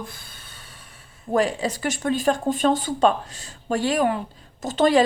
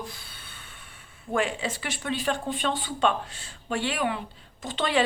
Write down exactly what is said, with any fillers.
Ouais, est-ce que je peux lui faire confiance ou pas? Vous voyez, on... pourtant il y a